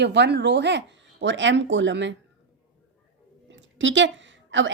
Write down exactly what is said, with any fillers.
ये one row है और एम कॉलम है, ठीक है। अब